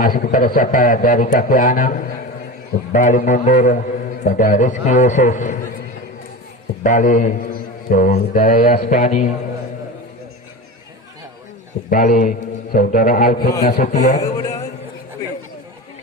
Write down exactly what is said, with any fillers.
Masih kepada siapa dari kaki Anang, kembali mundur pada Rizky Yusuf, kembali saudara Yaspani, kembali saudara Alvin Nasution.